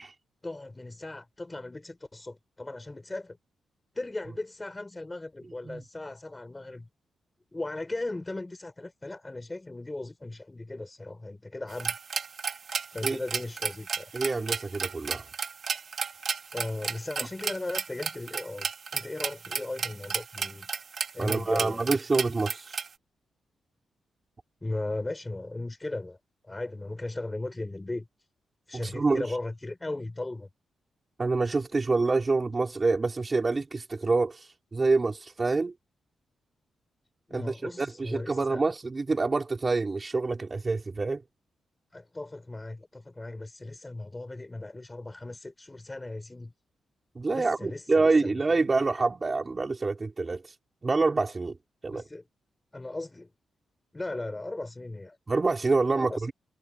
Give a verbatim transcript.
تقعد من الساعه، تطلع من البيت ستة الصبح طبعا عشان بتسافر، ترجع البيت الساعه خمسة المغرب ولا الساعه سبعة المغرب، وعلى كام تمنية تسعة آلاف. فلا انا شايف ان دي وظيفه مش قد كده الصراحه، انت كده عبد، هي فكده دي مش وظيفه. هي هندسه كده كلها. اه بس عشان كده انا بقى اتجهت للاي اي. انت ايه رايك في الاي اي في الموضوع في انا علم ما الجبر؟ ماليش شغل في مصر. ما ماشي، ما المشكله ما عادي، ما ممكن اشتغل ريموتلي من البيت، في بس شركات هم كتيره مش، بره كتير قوي طالبه. انا ما شفتش والله شغل في مصر ايه، بس مش هيبقى ليك استقرار زي مصر، فاهم؟ ما انت هو شغال بص، في هو شركه بره لسه، مصر دي تبقى بارت تايم، مش شغلك الاساسي، فاهم؟ اتفق معاك اتفق معاك بس لسه الموضوع بادئ، ما بقالوش اربع خمس ست شهور سنه يا سيدي. لا يا لسه عم، لسه لا لسه لا بقى له حبه يا عم، بقى له سنتين ثلاثه، بقى له اربع سنين كمان. بس انا قصدي، لا لا لا اربع سنين ايه يعني؟ اربع سنين والله ما اربع كنت. سنين